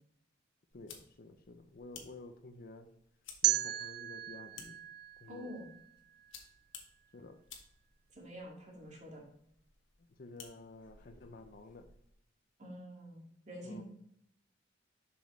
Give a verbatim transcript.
对，是的，是的，我有我有同学，我有好朋友就在比亚迪工作。哦。是的。怎么样？他怎么说的？就是还是蛮忙的。嗯，人性。嗯